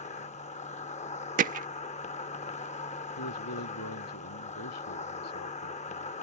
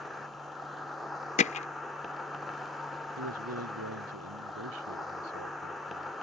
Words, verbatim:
He was willing to go into innovation in some point, right?